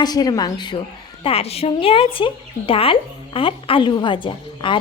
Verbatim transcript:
হাঁসের মাংস, তার সঙ্গে আছে ডাল আর আলু ভাজা আর